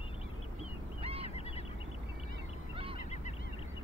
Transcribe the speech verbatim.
(no speech)